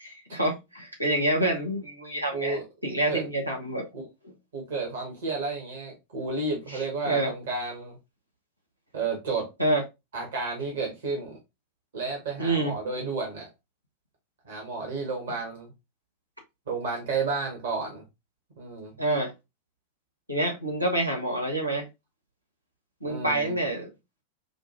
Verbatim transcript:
ก็เป็นอย่างเงี้ยเพื่อนมึงจะทำไงสิ่งแรกที่มึงจะทำแบบกูกูเกิดความเครียดแล้วอย่างเงี้ยกูรีบเขาเรียกว่าทำการเอ่อจดอาการที่เกิดขึ้นและไปหาหมอโดยด่วนน่ะหาหมอที่โรงพยาบาลโรงพยาบาลใกล้บ้านก่อนอืมอ่าทีเนี้ยมึงก็ไปหาหมอแล้วใช่ไหมมึงไปตั้งแต่